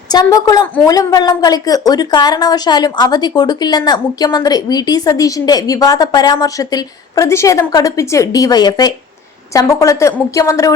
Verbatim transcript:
ചമ്പക്കുളം മൂലം വള്ളം കളിക്ക് ഒരു കാരണവശാലും അവധി കൊടുക്കില്ലെന്ന മുഖ്യമന്ത്രി വി ടി സതീശിന്റെ വിവാദ പരാമർശത്തിൽ പ്രതിഷേധം കടുപ്പിച്ച് ഡിവൈഎഫ്ഐ. ചമ്പക്കുളത്ത് മുഖ്യമന്ത്രി